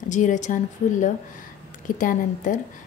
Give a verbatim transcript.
जिरं छान फुललं की त्यानंतर